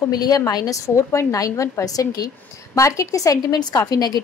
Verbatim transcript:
को मिली है minus four point nine one percent की। मार्केट के सेंटिमेंट्स काफ़ी नेगेटिव